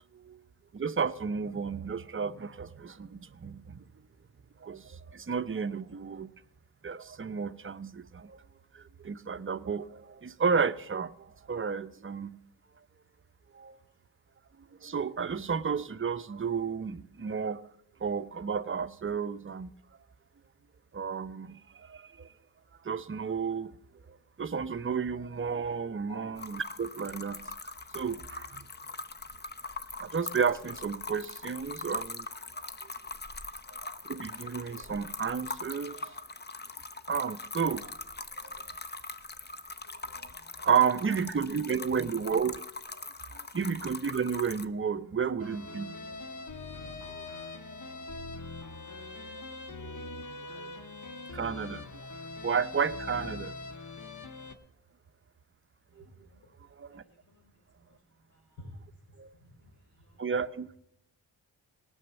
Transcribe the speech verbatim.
You just have to move on. Just try as much as possible to move on because it's not the end of the world. There are still more chances and things like that. But it's all right, sure. It's all right. Um, so I just want us to just do more talk about ourselves and um, just know, just want to know you more, more, and stuff like that. So I'll just be asking some questions. Um, hope you give me some answers. Um, so um, if you could live anywhere in the world, if you could live anywhere in the world, where would it be? Canada. Why? Why Canada? We are in